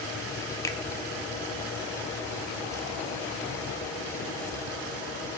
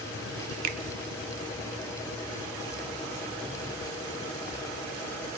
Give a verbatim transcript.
(no speech)